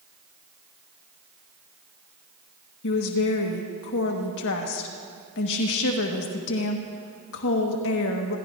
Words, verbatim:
He was very poorly dressed, and she shivered as the damp, cold air